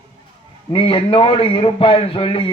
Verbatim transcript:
நீ என்னோடு இருப்பாய்ன்னு சொல்லி